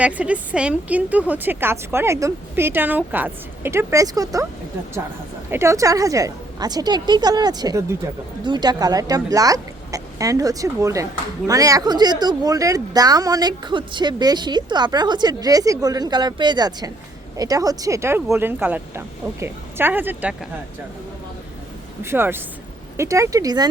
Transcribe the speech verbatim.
Back সাইডে same কিন্তু হচ্ছে কাজ করে, একদম পেটানো কাজ। এটার প্রাইস কত? এটা চার হাজার। এটাও চার হাজার। আচ্ছা, এটা একটাই কালার আছে? এটা দুইটা কালার। দুইটা কালার, এটা ব্ল্যাক এন্ড হচ্ছে গোল্ডেন। মানে এখন যেহেতু গোল্ডের দাম অনেক হচ্ছে বেশি, তো আপনারা হচ্ছে ড্রেসে গোল্ডেন কালার পেয়ে যাচ্ছেন। এটা হচ্ছে এটার গোল্ডেন কালারটা। ওকে, চার হাজার টাকা। হ্যাঁ, চার হাজার। শর্টস, এটা একটা ডিজাইন